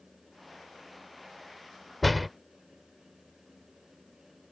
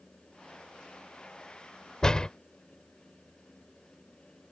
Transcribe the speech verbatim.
(no speech)